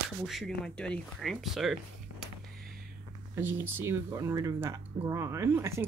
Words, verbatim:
troubleshooting my dirty chrome. So as you can see, we've gotten rid of that grime. I think